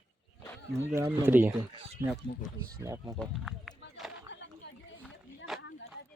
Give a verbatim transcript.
Snap mo ko. Snap mo ko.